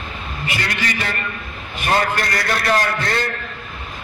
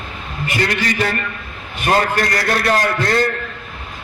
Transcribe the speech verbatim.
शिवजी जन स्वर्ग से लेकर के आए थे